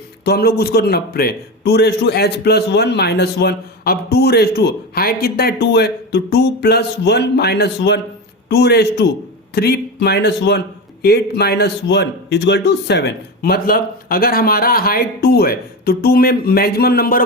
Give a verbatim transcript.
तो हम लोग उसको नप रहे to raise to H plus one minus one. अब टू रेस टू हाइट कितना है टू है तो two plus one minus one, to raise to three minus one eight minus one is equal to seven. मतलब अगर हमारा height to है तो टू में मैक्सिमम नंबर